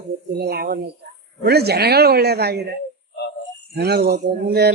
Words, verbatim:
ಗೊತ್ತಿಲ್ಲ ಲಾಭ ಒಳ್ಳೆ ಜನಗಳು ಒಳ್ಳೇದಾಗಿದೆ ಅನ್ನೋದು ಗೊತ್ತು ಮುಂದೆ